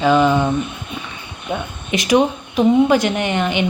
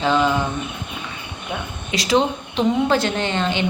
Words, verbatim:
ಇಷ್ಟು ತುಂಬ ಜನ ಏನು